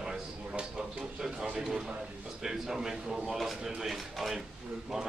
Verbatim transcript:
Passepartout, kann ich wohl das Bild haben, Mikro mal auf den Link ein.